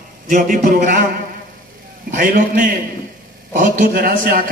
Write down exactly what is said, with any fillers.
जो अभी प्रोग्राम भाई लोग ने बहुत दूर दराज से आकर